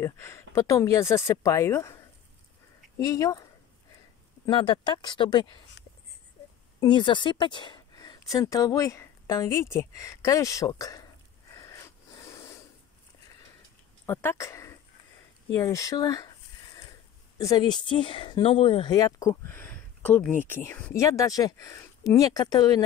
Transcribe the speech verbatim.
Потом я засыпаю ее. Надо так, чтобы не засыпать центровой, там, видите, корешок. Вот так я решила завести новую грядку клубники. Я даже некоторую